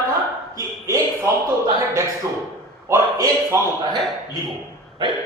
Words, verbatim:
कि एक फॉर्म तो होता है डेक्स्ट्रो और एक फॉर्म होता है लिवो, राइट।